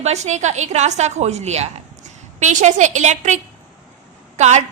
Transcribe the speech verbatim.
बचने का एक रास्ता खोज लिया है। पीछे से इलेक्ट्रिक कार